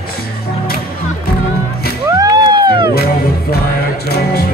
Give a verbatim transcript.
Well, the fire don't